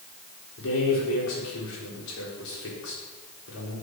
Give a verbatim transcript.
The day for the execution of the Turk was fixed, but on